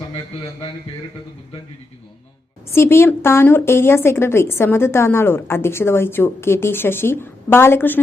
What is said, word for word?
C P M Tanur area secretary Samad Tanalur അധ്യക്ഷത വഹിച്ചു. K T Sasi, Balakrishnan